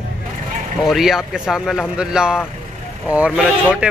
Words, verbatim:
और ये आपके सामने अल्हम्दुलिल्लाह। और मैंने छोटे